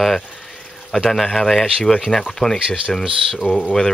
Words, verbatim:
Uh, I don't know how they actually work in aquaponic systems, or, or whether